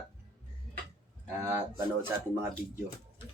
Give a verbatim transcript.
at uh, panood sa ating mga video.